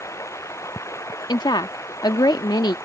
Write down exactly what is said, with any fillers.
In fact, a great many